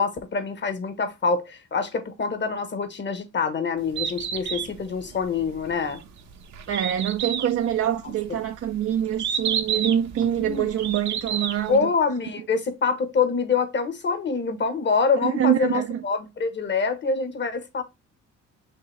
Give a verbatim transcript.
Nossa, pra mim faz muita falta. Eu acho que é por conta da nossa rotina agitada, né, amiga? A gente necessita de um soninho, né? É, não tem coisa melhor que deitar na caminha, assim, limpinho, depois de um banho tomado. Ô, amiga, esse papo todo me deu até um soninho. Vambora, vamos fazer nosso hobby predileto e a gente vai se falar.